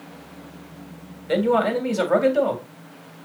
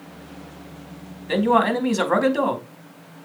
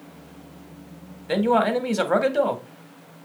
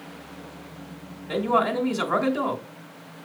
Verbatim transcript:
Then you are enemies of Rugged Dog.